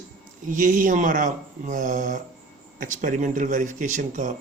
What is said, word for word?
यही हमारा experimental verification का